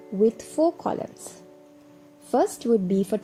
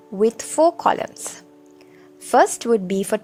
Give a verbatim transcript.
with four columns. First would be for